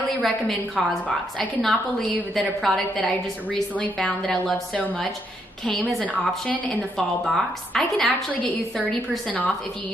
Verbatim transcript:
highly recommend Causebox. I cannot believe that a product that I just recently found that I love so much came as an option in the fall box. I can actually get you thirty percent off if you